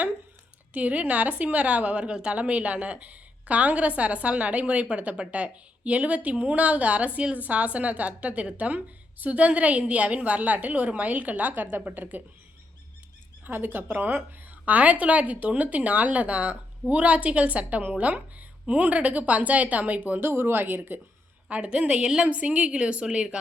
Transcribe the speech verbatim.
திரு நரசிம்மராவ் அவர்கள் தலைமையிலான காங்கிரஸ் அரசால் நடைமுறைப்படுத்தப்பட்ட எழுபத்தி மூணாவது அரசியல் சாசன சட்ட திருத்தம் சுதந்திர இந்தியாவின் வரலாற்றில் ஒரு மைல்கல்லாக கருதப்பட்டிருக்கு. அதுக்கப்புறம் ஆயிரத்தி தொள்ளாயிரத்தி தொண்ணூற்றி நாலில் தான் ஊராட்சிகள் சட்டம் மூலம் மூன்றடுக்கு பஞ்சாயத்து அமைப்பு வந்து உருவாகியிருக்கு. அடுத்து இந்த எல்எம் சிங்கிக்குழு சொல்லியிருக்காங்க